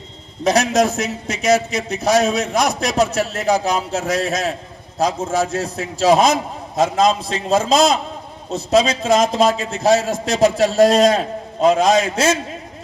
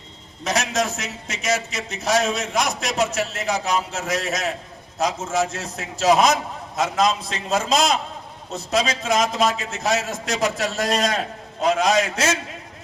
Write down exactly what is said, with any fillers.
महेंद्र सिंह टिकैत के दिखाए हुए रास्ते पर चलने का काम कर रहे हैं। ठाकुर राजेश सिंह चौहान, हरनाम सिंह वर्मा उस पवित्र आत्मा के दिखाए रास्ते पर चल रहे हैं और आए दिन